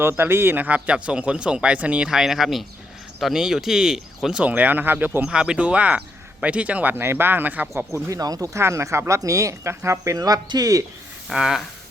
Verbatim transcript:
โรตารี่นะครับจัดส่งขนส่งไปรษณีย์ไทยนะครับนี่ตอนนี้อยู่ที่ขนส่งแล้วนะครับเดี๋ยวผมพาไปดูว่าไปที่จังหวัดไหนบ้างนะครับขอบคุณพี่น้องทุกท่านนะครับล็อตนี้นะครับเป็นล็อตที่